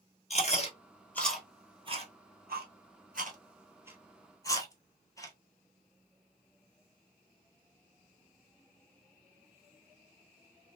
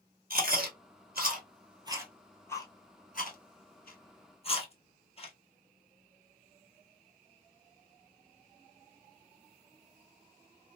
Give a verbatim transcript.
(no speech)